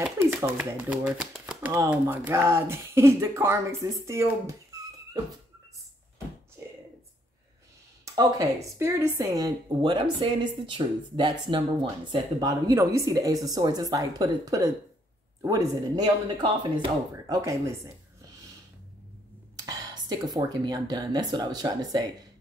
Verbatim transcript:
Please close that door. Oh my God. The karmics is still... Okay, Spirit is saying what I'm saying is the truth. That's number one. It's at the bottom. You know, you see the Ace of Swords. It's like put a, put a, what is it? A nail in the coffin. It's over. Okay, listen. Stick a fork in me. I'm done. That's what I was trying to say.